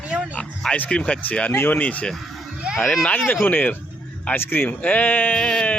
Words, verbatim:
Ice cream খাচ্ছে আর নিও নিয়েছে। আরে নাচ দেখুন এর আইসক্রিম এ